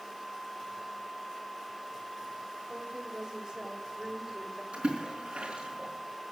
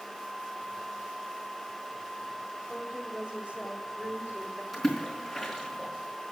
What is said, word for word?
Open doesn't sell free.